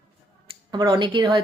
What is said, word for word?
আবার অনেকের হয়